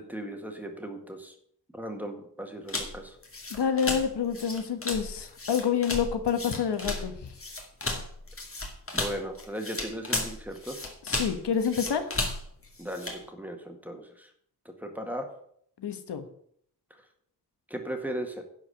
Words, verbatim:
trivias así de preguntas random, así de locas. Dale, dale, pregúntanos entonces algo bien loco para pasar el rato. Bueno, ya tienes el link, ¿cierto? Sí, ¿quieres empezar? Dale, yo comienzo entonces. ¿Estás preparada? Listo. ¿Qué prefieres ser?